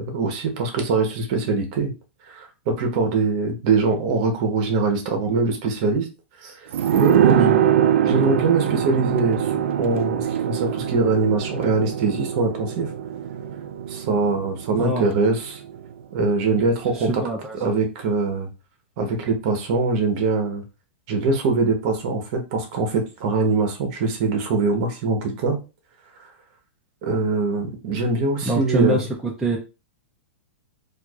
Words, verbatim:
aussi parce que ça reste une spécialité. La plupart des, des gens ont recours au généraliste avant même le spécialiste. Mais j'aimerais bien me spécialiser en ce qui concerne tout ce qui est réanimation et anesthésie, soins intensifs. Ça, ça Ah, m'intéresse. Euh, j'aime bien être en c'est super contact intéressant. avec, euh, avec les patients. J'aime bien, j'aime bien sauver des patients en fait, parce qu'en fait, la réanimation, tu essaies de sauver au maximum quelqu'un. Euh, j'aime bien aussi. Donc, tu aimes bien euh, ce côté,